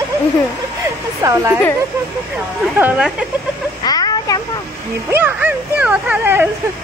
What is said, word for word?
少来，少来，啊，讲话，你不要按掉它的。